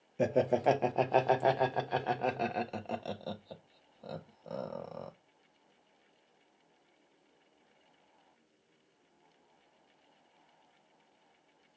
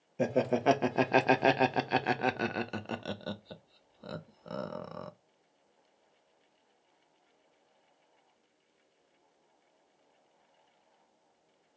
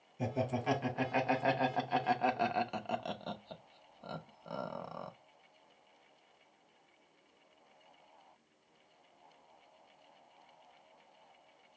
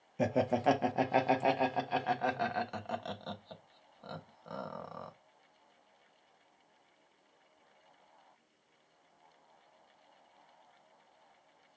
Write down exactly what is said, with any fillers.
(no speech)